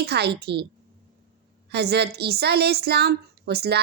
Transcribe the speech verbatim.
खाई थी। हज़रत ईसा अलैहिस्सलाम उस